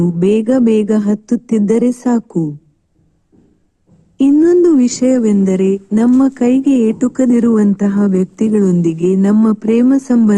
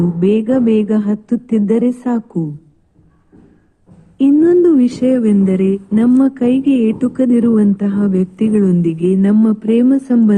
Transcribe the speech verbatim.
ಬೇಗ ಬೇಗ ಹತ್ತುತ್ತಿದ್ದರೆ ಸಾಕು. ಇನ್ನೊಂದು ವಿಷಯವೆಂದರೆ ನಮ್ಮ ಕೈಗೆ ಎಟುಕದಿರುವಂತಹ ವ್ಯಕ್ತಿಗಳೊಂದಿಗೆ ನಮ್ಮ ಪ್ರೇಮ ಸಂಬಂಧ